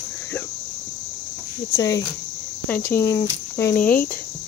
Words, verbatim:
It's a nineteen ninety-eight